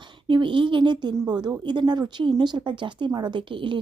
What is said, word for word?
ನೀವು ಈಗೇನೆ ತಿನ್ಬೋದು. ಇದನ್ನು ರುಚಿ ಇನ್ನೂ ಸ್ವಲ್ಪ ಜಾಸ್ತಿ ಮಾಡೋದಕ್ಕೆ ಇಲ್ಲಿ